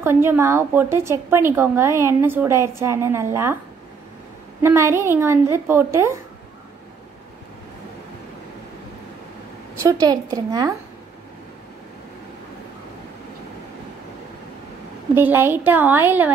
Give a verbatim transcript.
கொஞ்சம் மாவு போட்டு செக் பண்ணிக்கோங்க எண்ணெய் சூடாயிருச்சான்னு நல்லா. இந்த மாதிரி நீங்கள் வந்து போட்டு சுட்டு எடுத்துருங்க. இப்படி லைட்டாக ஆயிலை